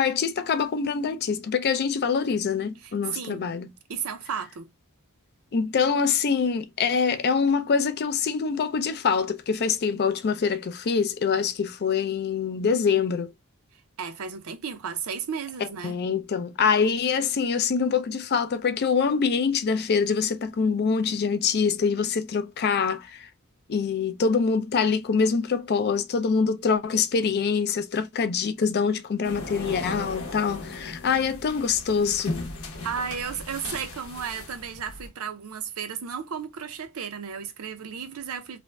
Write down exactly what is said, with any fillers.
O artista acaba comprando do artista, porque a gente valoriza, né, o nosso Sim, trabalho. isso é um fato. Então, assim, é, é uma coisa que eu sinto um pouco de falta, porque faz tempo, a última feira que eu fiz, eu acho que foi em dezembro. É, faz um tempinho, quase seis meses, É, né? então, aí, assim, eu sinto um pouco de falta, porque o ambiente da feira, de você estar com um monte de artista e você trocar, e todo mundo tá ali com o mesmo propósito, todo mundo troca experiências, troca dicas de onde comprar material e tal. Ai, é tão gostoso. Ah, eu, eu sei como é. Eu também já fui para algumas feiras, não como crocheteira, né? Eu escrevo livros, aí eu fui